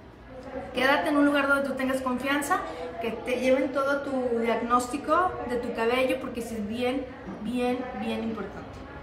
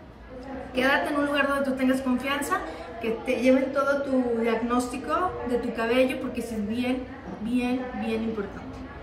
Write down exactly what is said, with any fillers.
Quédate en un lugar donde tú tengas confianza, que te lleven todo tu diagnóstico de tu cabello, porque eso es bien, bien, bien importante.